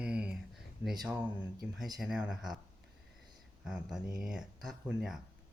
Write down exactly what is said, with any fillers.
ในช่องยิ้มให้ Channel นะครับอ่าตอนนี้ถ้าคุณอยาก